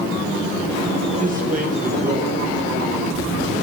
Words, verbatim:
This way to the road.